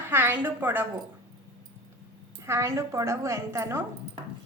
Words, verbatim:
hand పొడవు hand పొడవు ఎంతనో